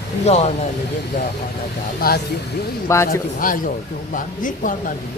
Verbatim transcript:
Do là người dân giờ họ đã trả ba triệu rưỡi, ba triệu hai rồi, tôi bán giết con là gì.